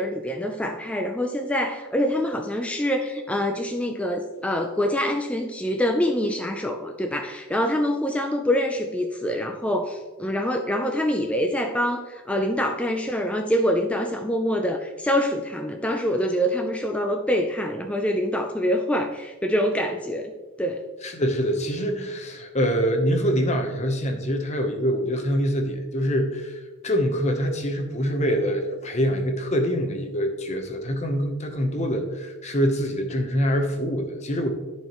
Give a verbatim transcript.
里边的反派，然后现在，而且他们好像是呃，就是那个呃国家安全局的秘密杀手嘛，对吧？然后他们互相都不认识彼此，然后嗯，然后然后他们以为在帮呃领导干事儿，然后结果领导想默默的消除他们，当时我就觉得他们受到了背叛，然后这领导特别坏，有这种感觉，对。是的，是的。其实，呃，您说领导这条线，其实它有一个我觉得很有意思的点，就是政客他其实不是为了培养一个特定的一个角色，他更更他更多的是为自己的政治生涯而服务的。其实我